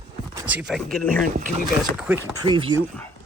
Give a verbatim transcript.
Let's see if I can get in here and give you guys a quick preview.